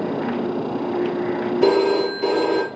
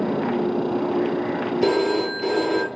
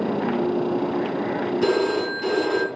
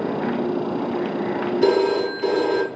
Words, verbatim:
(no speech)